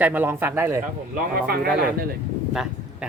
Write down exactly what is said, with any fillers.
ใจมาลองฟังได้เลยครับผมลองมาฟังได้เลยนะ